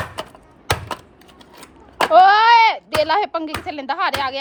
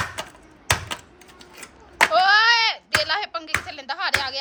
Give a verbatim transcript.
ਓਏ ਦੇ ਲਾ ਇਹ ਪੰਗੇ ਕਿੱਥੇ ਲੈਂਦਾ ਹਾਰੇ ਆ ਗਿਆ।